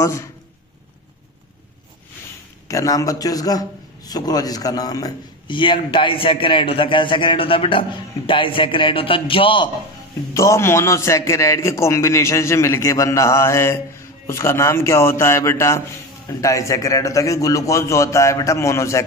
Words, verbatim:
क्या नाम बच्चों इसका? सुक्रोज इसका नाम है। ये एक डाइसैकेराइड होता है। क्या सैकेराइड होता है बेटा? डाइसैकेराइड होता है, जो दो मोनोसैकेराइड के कॉम्बिनेशन से मिलके बन रहा है, उसका नाम क्या होता है बेटा? डाइसैकेराइड होता है। कि ग्लूकोज जो होता है बेटा मोनोसैकेराइड